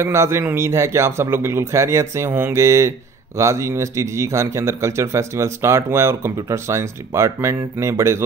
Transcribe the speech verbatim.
नाज़रीन, उम्मीद है कि आप सब लोग बिल्कुल खैरियत से होंगे। गाजी यूनिवर्सिटी जी खान के अंदर कल्चर फेस्टिवल स्टार्ट हुआ है और कंप्यूटर साइंस डिपार्टमेंट ने बड़े